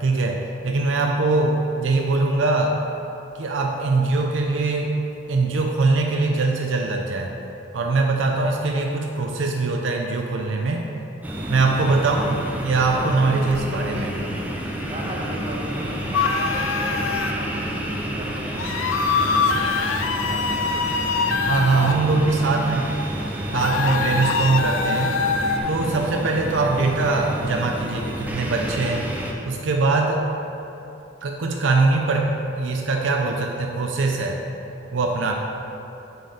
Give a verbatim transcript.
ठीक है। लेकिन मैं आपको यही बोलूँगा कि आप एनजीओ के लिए एनजीओ खोलने के लिए जल्द से जल्द लग जाए। और मैं बताता हूँ इसके लिए कुछ प्रोसेस भी होता है एनजीओ खोलने में। मैं आपको बताऊँ या आपको नॉलेज है इस बारे में? हाँ हाँ हम लोग भी साथ में साथ में ब्रेनस्टॉर्म करते हैं। तो सबसे पहले तो आप डेटा जमा कीजिए कि कितने बच्चे हैं। उसके बाद कुछ कानूनी पर ये इसका क्या बोल सकते हैं प्रोसेस है वो अपना